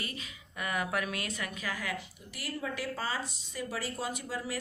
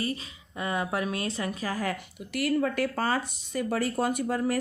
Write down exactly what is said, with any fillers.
परिमेय संख्या है। तो तीन बटे पाँच से बड़ी कौन सी परिमेय